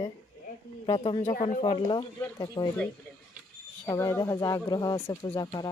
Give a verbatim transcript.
প্রথম যখন পড়লো তো করি সবাই দেখা যায় আগ্রহ আছে পূজা করা।